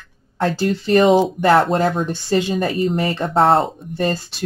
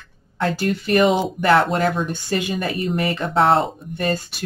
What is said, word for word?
I do feel that whatever decision that you make about this to